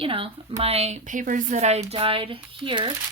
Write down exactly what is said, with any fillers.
you know, my papers that I dyed here